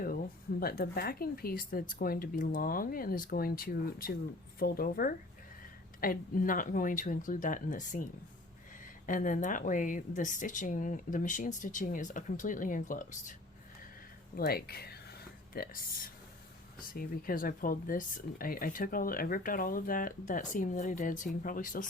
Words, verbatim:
But the backing piece that's going to be long and is going to, to fold over, I'm not going to include that in the seam. And then that way the stitching, the machine stitching is completely enclosed. Like this. See, because I pulled this, I, I took all, I ripped out all of that, that seam that I did, so you can probably still see